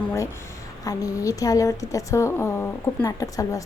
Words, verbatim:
त्यामुळे आणि इथे आल्यावरती त्याचं खूप नाटक चालू असतं.